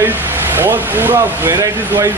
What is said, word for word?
और पूरा varieties wise